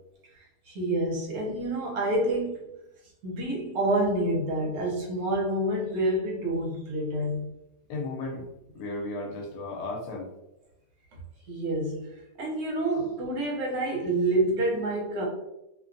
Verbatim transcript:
Yes, and you know, I think we all need that a small moment where we don't pretend. A moment where we are just uh, ourselves. Yes, and you know, today when I lifted my cup,